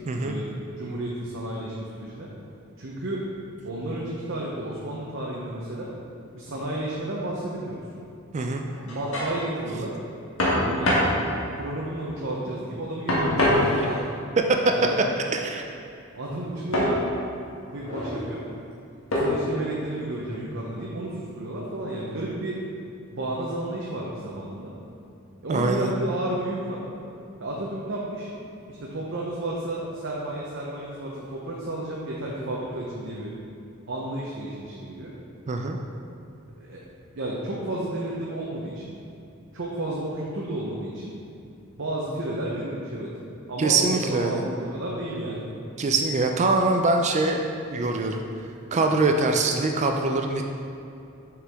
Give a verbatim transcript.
Hı hı. Eee, Cumhuriyet'in sanayileşme sürecine. Çünkü ondan önceki tarihte, Osmanlı tarihinde mesela bir sanayileşmeden bahsedemiyoruz. Hı hı. Matbaayı getiriyorlar. Eee, dronu bununla uçurtacağız deyip adamı gönderiyorlar. Yani adam uçuruyor ve başarıyor. Sonra işte melekleri mi göreceğim yukarıda deyip onu susturuyorlar falan. Yani garip bir bağnaz anlayış varmış zamanında. E o yüzden Aynen. de ağır bir yük var. E Atatürk ne yapmış? İşte toprağınız varsa sermaye, sermayeniz varsa toprak sağlayacağım. Yeter ki fabrika açın diye bir anlayışla işin içine giriyor. Hı hı. E, yani çok fazla denetleme olmadığı için, çok fazla kültür de olmadığı için bazı fireler verilmiş, evet. Ama Kesinlikle Avrupa'da öyle. bahsettiği kadar değil yani. Kesinlikle. Ya, tamamen ben şey yoruyorum. Kadro yetersizliği, kadroların